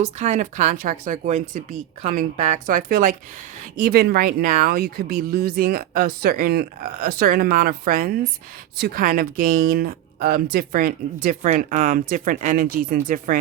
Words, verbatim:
those kind of contracts are going to be coming back. So I feel like even right now you could be losing a certain a certain amount of friends to kind of gain um, different different um, different energies and different